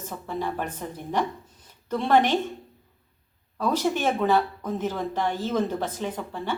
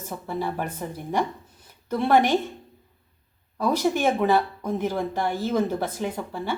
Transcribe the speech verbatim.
ಸೊಪ್ಪನ್ನು ಬಳಸೋದ್ರಿಂದ ತುಂಬಾ ಔಷಧೀಯ ಗುಣ ಹೊಂದಿರುವಂಥ ಈ ಒಂದು ಬಸಳೆ ಸೊಪ್ಪನ್ನು